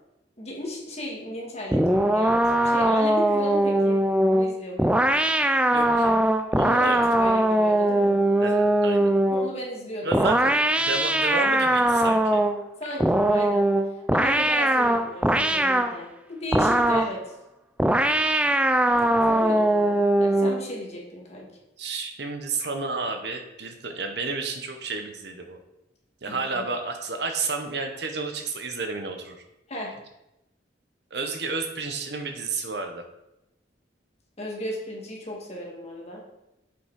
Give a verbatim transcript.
yetmiş şey yeni çerledim. Şey annemin yolu peki. Onu izliyorum. Onu ben izliyorum. Devam, devam edebiliriz sanki. Sanki aynen. Değişik evet. Hadi sen bir şey diyecektin kanki. Şimdi sana abi bir, yani benim için çok şey bir diziydi bu. Ya hala ben açsa, açsam yani televizyonda çıksa izlerim yine oturur. He. Özge Özpirinççi'nin bir dizisi vardı. Özge Özpirinççi'yi çok severim bu arada.